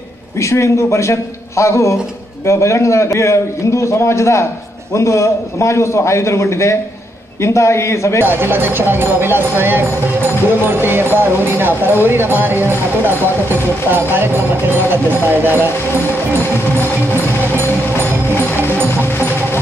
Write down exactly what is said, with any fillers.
ವಿಶ್ವ ಹಿಂದೂ ಪರಿಷತ್ ಹಾಗೂ ಬಜರಂಗ ಹಿಂದೂ ಸಮಾಜದ ಒಂದು ಸಮಾಜೋತ್ಸವ ಆಯೋಜನೆಗೊಂಡಿದೆ. ಇಂಥ ಈ ಸಭೆ ಜಿಲ್ಲಾಧ್ಯಕ್ಷರಾಗಿರುವ ವಿಲಾಸ್ ನಾಯಕ್ ಗುರುಮೂರ್ತಿ ಎಂಬ ಊರಿನ ಪರ ಊರಿನ ಮಾರಿಯನ್ನು ಕೂಡ ಸ್ವಾಗತಿಸುತ್ತಾ ಕಾರ್ಯಕ್ರಮಕ್ಕೆ ಸ್ವಾಗತಿಸ್ತಾ ಇದ್ದಾರೆ.